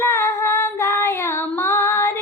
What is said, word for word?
लहंगाया